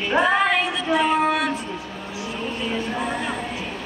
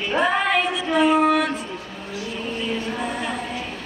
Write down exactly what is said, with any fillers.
Like the dawn to the light.